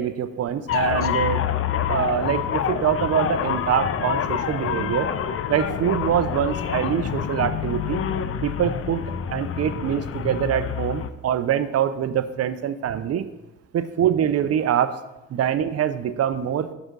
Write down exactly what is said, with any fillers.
with your points. And uh, uh, like if we talk about the impact on social behavior, like food was once highly social activity. People cooked and ate meals together at home or went out with the friends and family. With food delivery apps, dining has become more